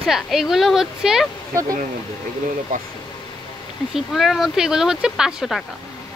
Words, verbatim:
আচ্ছা এগুলো হচ্ছে কত? এগুলো হলো পাঁচশো। শিফনের মধ্যে এগুলো হচ্ছে পাঁচশো টাকা।